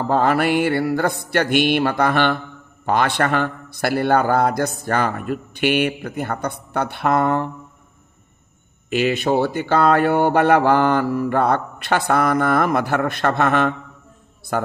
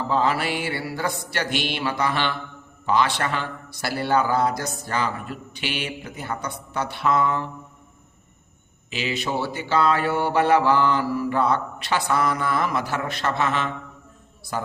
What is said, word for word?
బాణైరింద్రస్య ధీమతః పాశః సలిలరాజస్య యుద్ధే ప్రతిహతస్తథా ఏషోతికాయో బలవాన్ రాక్షసానామధర్షభః